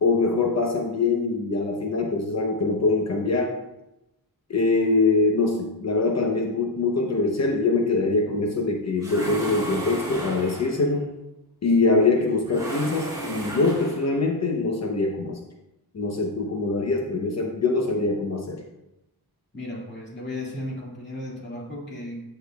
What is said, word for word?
o mejor pasan bien y a la final pues es algo que no pueden cambiar. Eh, no sé, la verdad para mí es muy, muy controversial y yo me quedaría con eso de que depende del contexto para decírselo y habría que buscar pinzas y yo personalmente no sabría cómo hacerlo. No sé tú cómo lo harías, pero yo, sab- yo no sabría cómo hacerlo. Mira, pues le voy a decir a mi compañero de trabajo que